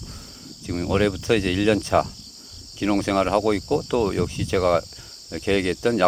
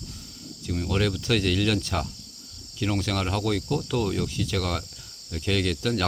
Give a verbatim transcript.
지금 올해부터 이제 일 년 차 기농 생활을 하고 있고, 또 역시 제가 계획했던